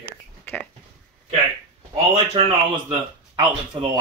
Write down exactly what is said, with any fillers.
Here. Okay. Okay. All I turned on was the outlet for the light.